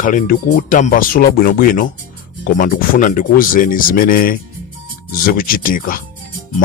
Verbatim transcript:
khale ndikutambasula bwinobwino koma ndikufuna ndikuwuzeni zimene zikuchitika.